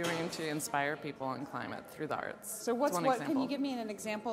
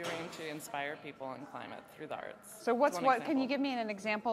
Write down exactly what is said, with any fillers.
We aim to inspire people in climate through the arts. So what's what? Example. Can you give me an example